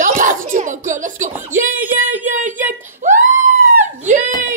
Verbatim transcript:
I'll pass it to my girl. Let's go. Yeah, yeah, yeah, yeah. Ah, yeah.